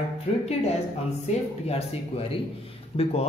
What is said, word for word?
treated as unsafe T R C query because